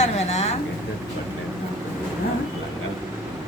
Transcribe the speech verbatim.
సరేనా